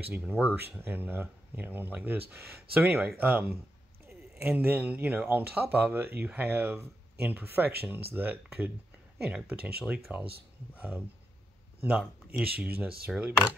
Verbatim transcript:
makes it even worse, and uh, you know, one like this. So anyway, um, and then, you know, on top of it, you have imperfections that could, you know, potentially cause uh, not issues necessarily, but